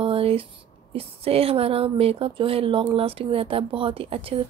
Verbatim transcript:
और इस इससे हमारा मेकअप जो है लॉन्ग लास्टिंग रहता है, बहुत ही अच्छे से